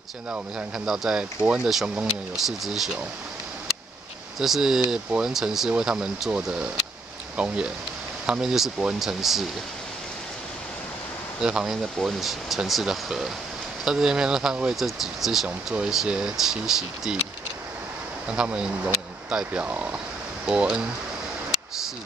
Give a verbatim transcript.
现在我们现在看到，在伯恩的熊公园有四只熊，这是伯恩城市为他们做的公园，旁边就是伯恩城市，这是旁边的伯恩城市的河，在这边他们为这几只熊做一些栖息地，让他们永远代表伯恩市。